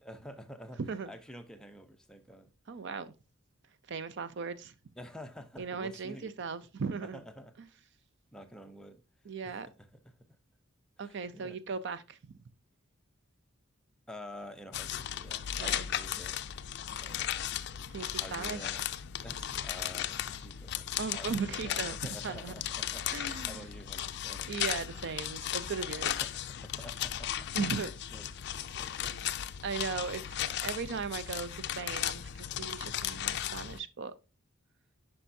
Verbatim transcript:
I actually don't get hangovers, thank God. Oh wow. Famous last words. You don't We'll want to jinx see. yourself. Knocking on wood. Yeah. Okay, so Yeah. you'd go back. Uh, in a heartbeat, yeah. I would move there. Sneaky I'd do Spanish. that. Uh, Oh, from Moquito. How about you? How's it Yeah, the same. As good as yours. going? I know. It's every time I go to Spain, I'm just really just in Spanish, but